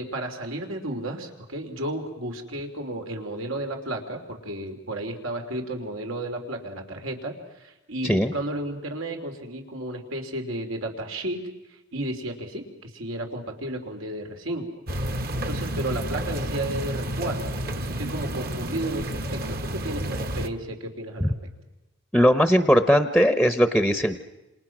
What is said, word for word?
Para salir de dudas, ¿ok? Yo busqué como el modelo de la placa, porque por ahí estaba escrito el modelo de la placa de la tarjeta, y Sí, buscándolo en internet conseguí como una especie de, de datasheet y decía que sí, que sí era compatible con D D R cinco. Entonces, pero la placa decía D D R cuatro, entonces estoy como confundido en ese aspecto. ¿Tú qué tienes de experiencia? ¿Qué opinas al respecto? lo más importante es lo que dice el